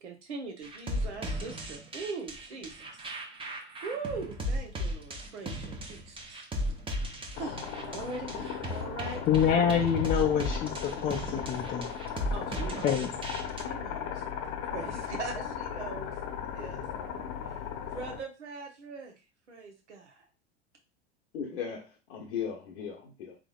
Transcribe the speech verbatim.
continue to use our sister. Ooh, Jesus. Ooh, thank you, Lord. Praise you, Jesus. Alrighty, alright. Now you know what she's supposed to be doing. Oh, she knows. Praise. Praise God, she knows. Yes. Brother Patrick, praise God. Yeah, I'm here, I'm here, I'm here.